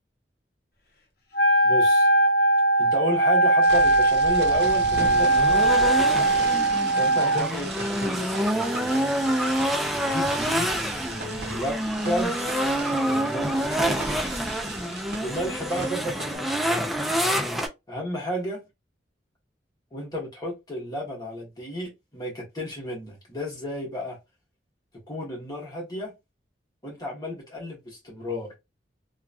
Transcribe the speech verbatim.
بص، انت اول حاجه حضر البشاميل الاول كده كده. فانت هتعمل لبن وملح وملح بقى باشا في الاكل. اهم حاجه وانت بتحط اللبن على الدقيق ما يكتلش منك. ده ازاي بقى؟ تكون النار هاديه وانت عمال بتقلب باستمرار.